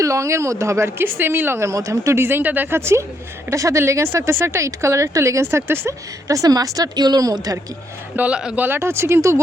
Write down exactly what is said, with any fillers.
একটু লংয়ের মধ্যে হবে আর কি, সেমি লংয়ের মধ্যে। আমি একটু ডিজাইনটা দেখাচ্ছি। এটার সাথে লেগেন্স থাকতেছে, একটা ইট কালারের একটা লেগেন্স থাকতেছে, এটা হচ্ছে মাস্টার্ড ইয়েলোর মধ্যে আর কি। ডলা গলাটা হচ্ছে কিন্তু